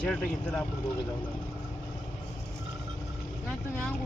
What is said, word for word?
Shirt घेतलं आपण दोघं जाऊन. नाही तुम्ही